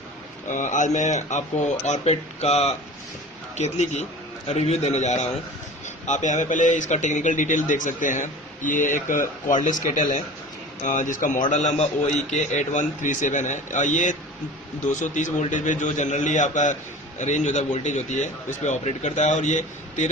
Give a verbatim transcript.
आज मैं आपको ऑरपेट का केतली की रिव्यू देने जा रहा हूँ। आप यहाँ पे पहले इसका टेक्निकल डिटेल देख सकते हैं। ये एक कॉर्डलेस केटल है जिसका मॉडल नंबर ओ ई के एट वन थ्री सेवन है। ये दो सौ तीस वोल्टेज पे जो जनरली आपका रेंज होता है वोल्टेज होती है उस पर ऑपरेट करता है और ये